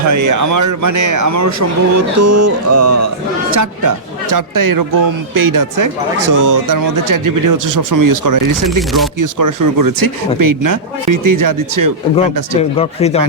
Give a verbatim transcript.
ভাই আমার মানে আমার সম্ভবত চারটা চারটা এরকম পেইড আছে, সো তার মধ্যে চ্যাট জিপিটি হচ্ছে সবসময় ইউজ করা। রিসেন্টলি গ্রক ইউজ করা শুরু করেছি, পেইড না, ফ্রিতেই যা দিচ্ছে গ্রক ফ্রিতে